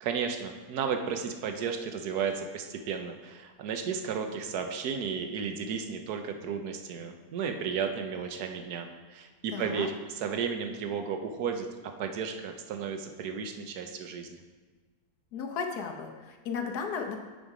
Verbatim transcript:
Конечно, навык просить поддержки развивается постепенно. А начни с коротких сообщений или делись не только трудностями, но и приятными мелочами дня. И поверь, Так. со временем тревога уходит, а поддержка становится привычной частью жизни. Ну, хотя бы. Иногда